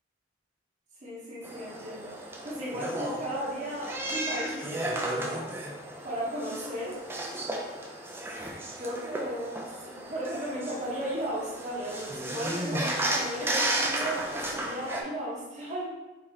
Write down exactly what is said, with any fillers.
Sì, sì, accendo. Così quando Andiamo. tocca la via ti fai giusto Yeah, veramente. para conoscere. Creo que por eso que me encantaría ir a Australia, porque supongo que me encantaría ir a Australia.